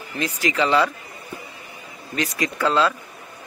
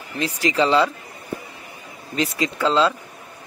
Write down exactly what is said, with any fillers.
মিষ্টি colour, biscuit colour,